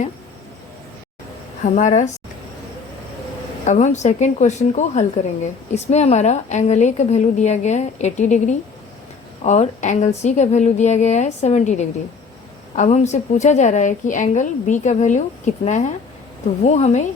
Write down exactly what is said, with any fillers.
हमारा अब हम सेकंड क्वेश्चन को हल करेंगे। इसमें हमारा एंगल ए का वैल्यू दिया गया है अस्सी डिग्री और एंगल सी का वैल्यू दिया गया है सत्तर डिग्री। अब हमसे पूछा जा रहा है कि एंगल बी का वैल्यू कितना है, तो वो हमें